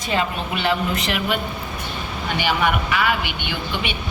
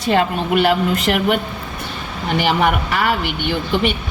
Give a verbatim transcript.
છે આપણું ગુલાબનું શરબત અને અમારો આ વિડીયો ગમે